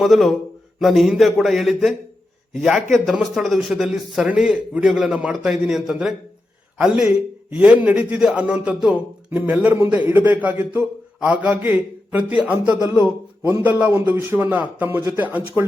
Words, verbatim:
ಮೊದಲು ನಾನು ಹಿಂದೆ ಕೂಡ ಹೇಳಿದ್ದೆ, ಯಾಕೆ ಧರ್ಮಸ್ಥಳದ ವಿಷಯದಲ್ಲಿ ಸರಣಿ ವಿಡಿಯೋಗಳನ್ನು ಮಾಡ್ತಾ ಇದ್ದೀನಿ ಅಂತಂದ್ರೆ ಅಲ್ಲಿ ಏನ್ ನಡೀತಿದೆ ಅನ್ನುವಂಥದ್ದು ನಿಮ್ಮೆಲ್ಲರ ಮುಂದೆ ಇಡಬೇಕಾಗಿತ್ತು. ಹಾಗಾಗಿ ಪ್ರತಿ ಹಂತದಲ್ಲೂ ಒಂದಲ್ಲ ಒಂದು ವಿಷಯವನ್ನ ತಮ್ಮ ಜೊತೆ ಹಂಚ್ಕೊಳ್ಳಿ